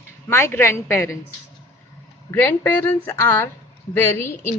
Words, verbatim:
My grandparents. Grandparents are very